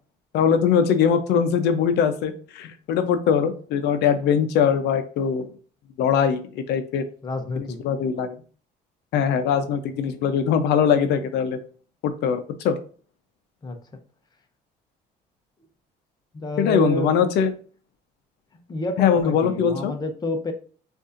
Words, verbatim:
তাহলে তুমি হচ্ছে গেম অফ থ্রোনস এর যে বইটা আছে ওটা পড়তে পারো, যদি তোমার একটা অ্যাডভেঞ্চার বা একটু লড়াই এই টাইপের রাজনৈতিক। জিনিসগুলো যদি লাগে। হ্যাঁ হ্যাঁ, রাজনৈতিক জিনিসগুলো যদি তোমার ভালো লাগে থাকে তাহলে পড়তে পারো, বুঝছো? আচ্ছা, তাহলে সেটাই বন্ধু, মানে হচ্ছে। ইয়া হ্যাঁ করা বন্ধু, হয় বলো কি কি বলছো? আমাদের তো